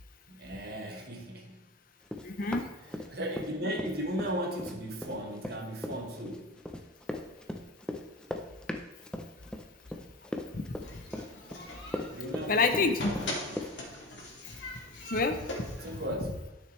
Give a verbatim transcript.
Eh, Mm-hmm. if the men, if the women want it to be fun, it can be fun too. The women Well, I want it to think, be fun. well, Think what?